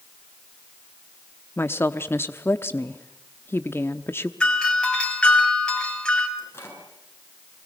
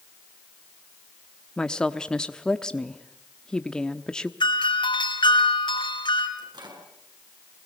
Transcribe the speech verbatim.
My selfishness afflicts me, he began, but she...